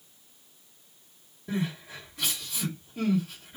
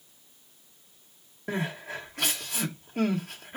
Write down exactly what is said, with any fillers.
Mm.